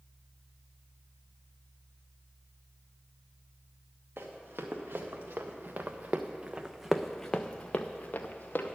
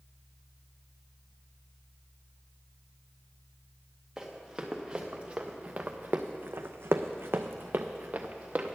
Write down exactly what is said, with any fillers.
(no speech)